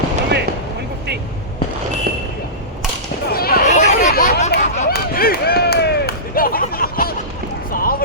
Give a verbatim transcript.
one fifty.